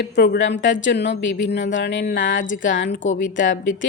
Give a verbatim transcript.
প্রোগ্রামটার জন্য বিভিন্ন ধরনের নাচ, গান, কবিতা আবৃত্তি